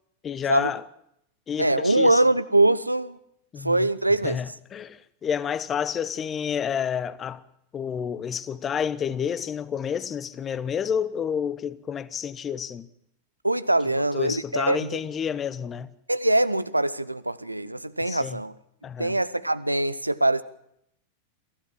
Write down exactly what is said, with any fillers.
E já. E pra É, ti, um ano assim. de curso foi Uhum. em três meses. E é mais fácil, assim, é, a, o, escutar e entender, assim, no começo, nesse primeiro mês, ou, ou que, como é que tu sentia, assim? O Tipo, tu italiano, ele, escutava e entendia mesmo, né? ele é muito parecido com o português, você tem Sim. razão. Tem Aham. essa cadência parecida.